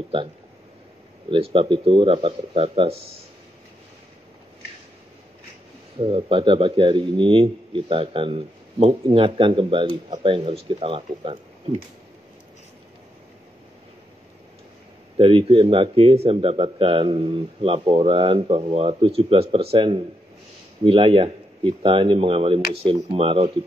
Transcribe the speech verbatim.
hutan. Oleh sebab itu, rapat terbatas eh, pada pagi hari ini kita akan mengingatkan kembali apa yang harus kita lakukan. Dari B M K G saya mendapatkan laporan bahwa tujuh belas persen wilayah kita ini mengalami musim kemarau di